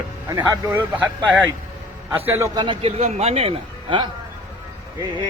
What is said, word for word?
आणि हात डोळे हात पाय आहेत अशा लोकांना केलं तर मान्य आहे ना. हा हे